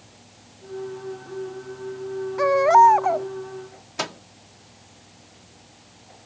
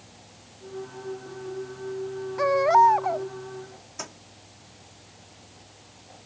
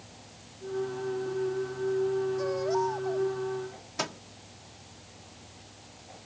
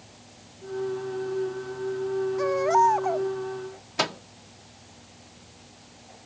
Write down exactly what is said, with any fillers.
(no speech)